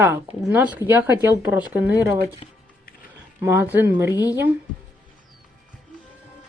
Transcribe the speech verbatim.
Так, у нас я хотел просканировать магазин Мрії.